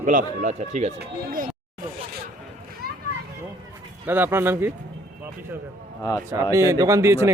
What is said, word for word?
গোলাপ ফুল, আচ্ছা ঠিক আছে। দাদা আপনার নাম কি? আচ্ছা, আপনি দোকান দিয়েছেন